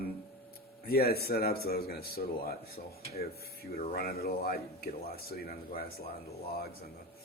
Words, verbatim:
He had it set up so that it was going to soot a lot. So if you were to run into it a lot, you'd get a lot of sooting on the glass, a lot on the logs, and the